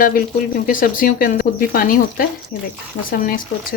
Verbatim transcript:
बिल्कुल, क्योंकि सब्जियों के अंदर खुद भी पानी होता है। ये देखिए, बस हमने इसको अच्छे